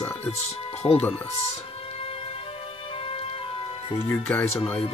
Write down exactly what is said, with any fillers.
It's holding us, and you guys are not able